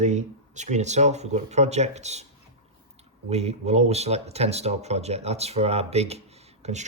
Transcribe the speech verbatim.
the screen itself, we go to projects. We will always select the ten star project. That's for our big construction.